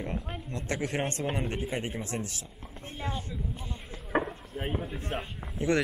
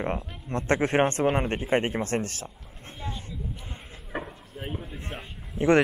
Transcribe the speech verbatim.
が全くフランス語なので理解できませんでした。いいこと言ってた。